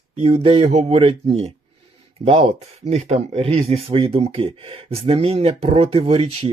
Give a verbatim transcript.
Іудеї говорять ні. Да, от, в них там різні свої думки. Знаміння противорічі.